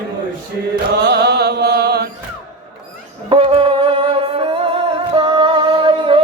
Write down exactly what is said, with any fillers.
মুশরাওয়ান